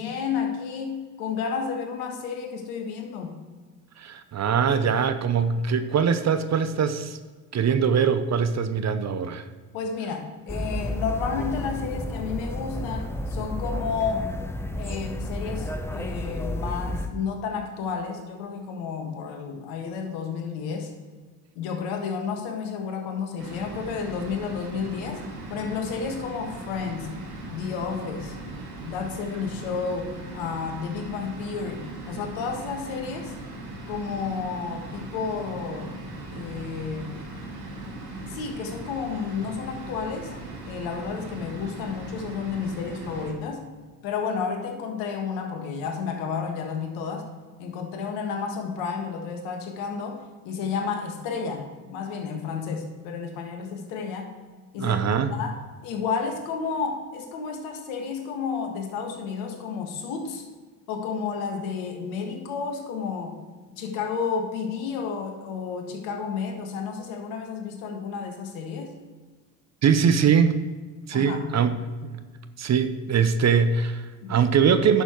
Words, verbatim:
Bien, aquí con ganas de ver una serie que estoy viendo. Ah, ya, como que, ¿cuál estás, cuál estás queriendo ver o cuál estás mirando ahora? Pues mira, eh, normalmente las series que a mí me gustan son como eh, series eh, más no tan actuales. Yo creo que como por el, ahí del dos mil diez. Yo creo, digo, no estoy muy segura cuándo se hicieron, creo que del dos mil al dos mil diez. Por ejemplo, series como Friends, The Office, That setenta Show, uh, The Big Bang Theory. O sea, todas esas series como tipo... eh, sí, que son como, no son actuales. Eh, la verdad es que me gustan mucho, esas son de mis series favoritas. Pero bueno, ahorita encontré una, porque ya se me acabaron, ya las vi todas. Encontré una en Amazon Prime, el otro día estaba checando, y se llama Estrella, más bien en francés, pero en español es Estrella. Y se Ajá. trata, igual es como, es como estas series como de Estados Unidos, como Suits, o como las de médicos, como Chicago P D o, o Chicago Med. O sea, no sé si alguna vez has visto alguna de esas series. Sí, sí, sí, sí, Ajá. am- sí, este, aunque veo que